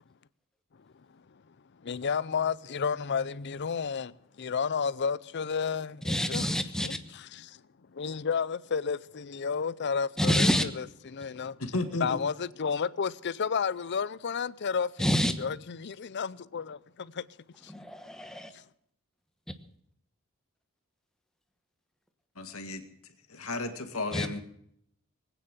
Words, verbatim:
میگم ما از ایران اومدیم بیرون، ایران آزاد شده اینجا. اینجا همه فلسطینیا و طرفدارای فلسطین و اینا نماز جمعه کسکشا برگزار میکنن، ترافیک اینجا حاجی میرینم تو خودم. مثلا یه هر اتفاقی